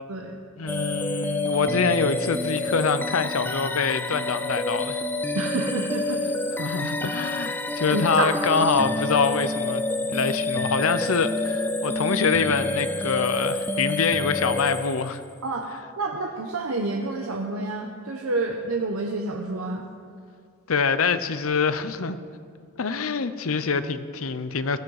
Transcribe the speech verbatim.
嗯，我之前有一次自己课上看小说被断章带到了，就是他刚好不知道为什么来寻我，好像是我同学的一本那个云边有个小卖部。啊，那那不算很严重的小说呀，就是那种文学小说啊。对，但是其实其实写的挺挺挺那